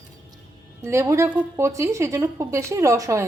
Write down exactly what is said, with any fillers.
লেবুটা খুব কচি, সেই জন্য খুব বেশি রস হয়